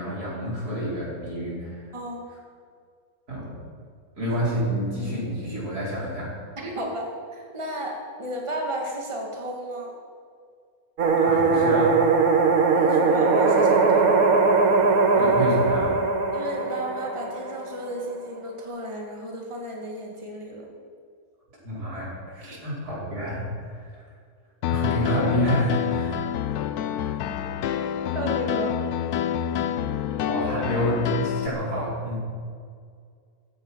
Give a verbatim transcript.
养养木说的一个比喻。没关系，你继续，你继续，我再想一下。好吧，那你的爸爸是小偷吗？不是啊。为什么我是小偷？嗯，为什么呀？因为你爸妈把天上所有的星星都偷来，然后都放在你的眼睛里了。妈呀，好厉害！非常厉害。到底呢？我还没有想好。